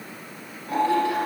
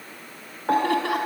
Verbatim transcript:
(no speech)